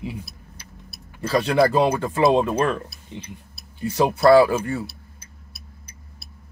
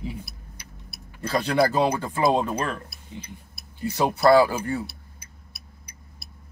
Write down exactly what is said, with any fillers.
Mm-hmm. Because you're not going with the flow of the world. Mm-hmm. He's so proud of you.